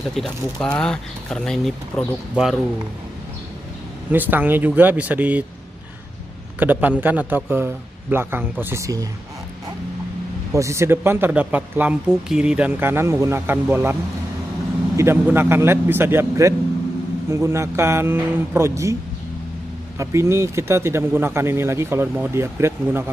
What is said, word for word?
Kita tidak buka karena ini produk baru. Ini stangnya juga bisa dikedepankan atau ke belakang posisinya. Posisi depan terdapat lampu kiri dan kanan menggunakan bolam. Tidak menggunakan L E D, bisa di-upgrade menggunakan Proji. Tapi ini kita tidak menggunakan ini lagi. Kalau mau di-upgrade menggunakan